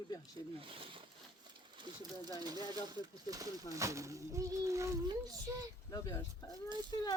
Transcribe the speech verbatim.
表现了，就是在在两个不是正常的。你有没事？老表，哎，去了。